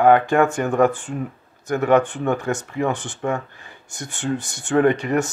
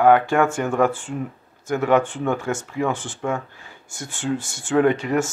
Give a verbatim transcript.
À quand tiendras-tu tiendras-tu notre esprit en suspens? Si tu, si tu es le Christ,